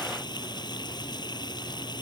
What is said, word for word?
(no speech)